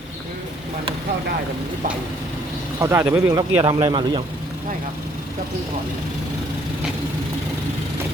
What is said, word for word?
มันเข้าได้แต่มันไม่ไปเข้าได้แต่ไม่วิ่งแล้วเกียร์ทำอะไรมาหรือยังใช่ครับก็เพิ่งถอด